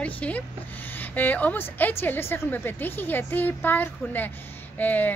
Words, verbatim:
αρχή. Ε, όμως έτσι αλλιώς έχουμε πετύχει, γιατί υπάρχουν ε,